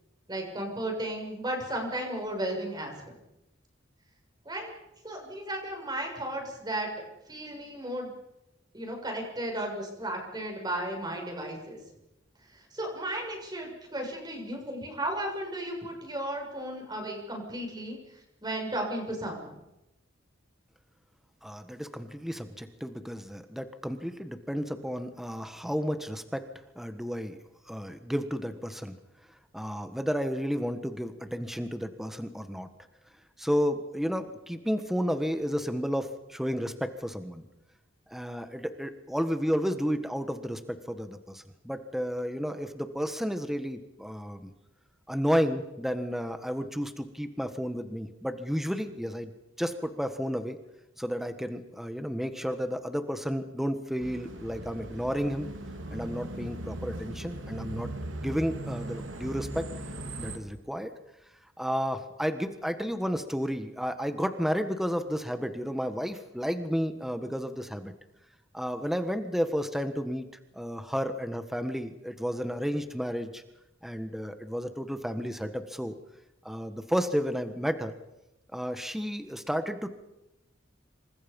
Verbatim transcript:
like comforting but sometimes overwhelming as well, right? So these are the my thoughts that feel me more, you know, connected or distracted by my devices. So my next sh- question to you will be, how often do you put your phone away completely when talking to someone? Uh, that is completely subjective because uh, that completely depends upon uh, how much respect uh, do I uh, give to that person, uh, whether I really want to give attention to that person or not. So, you know, keeping phone away is a symbol of showing respect for someone. Uh, it, it always we always do it out of the respect for the other person. But uh, you know, if the person is really um, annoying, then uh, I would choose to keep my phone with me. But usually, yes, I just put my phone away so that I can uh, you know make sure that the other person don't feel like I'm ignoring him and I'm not paying proper attention and I'm not giving uh, the due respect that is required. uh, I give. I tell you one story. I, I got married because of this habit. You know, my wife liked me uh, because of this habit. Uh, when I went there first time to meet uh, her and her family, it was an arranged marriage, and uh, it was a total family setup. So uh, the first day when I met her, uh, she started to